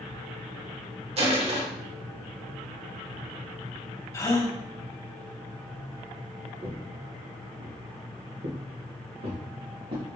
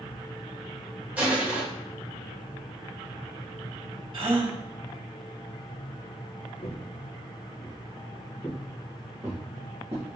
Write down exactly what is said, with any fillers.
(no speech)